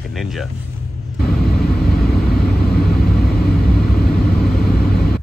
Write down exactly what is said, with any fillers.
Ninja.